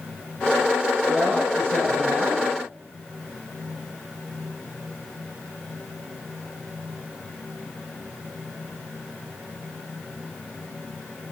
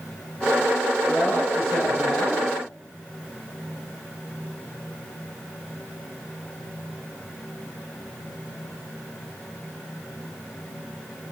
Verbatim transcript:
Well, except for that.